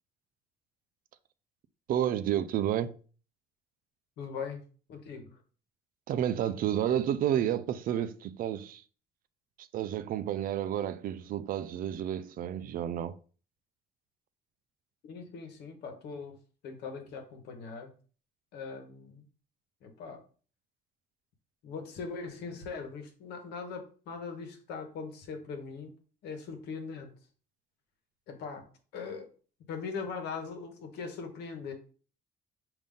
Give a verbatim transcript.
Boas, Diogo, tudo bem? Tudo bem contigo? Também está tudo. Olha, estou-te a ligar para saber se tu estás, estás a acompanhar agora aqui os resultados das eleições ou não. Sim, sim, sim, pá, estou tentado aqui a acompanhar. Ahm, epá, vou-te ser bem sincero, isto, na- nada, nada disto que está a acontecer para mim é surpreendente. Epá, eh, para mim, na verdade, o, o que é surpreendente